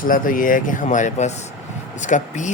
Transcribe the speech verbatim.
मसला तो ये है कि हमारे पास इसका पीस